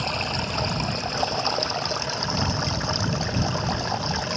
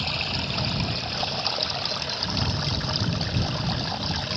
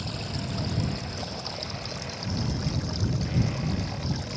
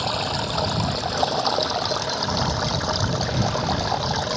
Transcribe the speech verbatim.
(no speech)